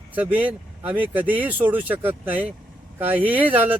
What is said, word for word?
चं बिन आम्ही कधीही सोडू शकत नाही. काहीही झालं